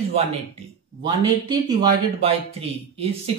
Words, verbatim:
is one eighty. one eighty divided by three is sixty.